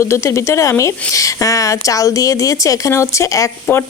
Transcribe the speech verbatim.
পদ্ধতির ভিতরে আমি চাল দিয়ে দিয়েছি। এখানে হচ্ছে এক পট